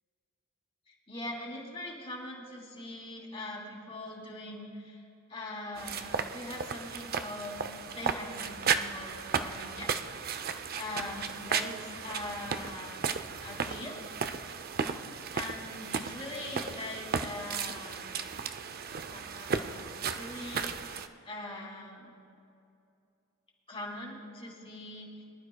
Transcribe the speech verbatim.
Yeah, and it's very common to see uh, people doing. Uh, we have something called. They have something called um, yeah, uh, race uh, a kid, and it's really like um, uh, it's really um, common to see